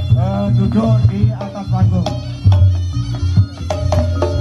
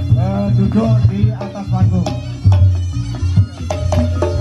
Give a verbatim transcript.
uh, duduk di atas panggung.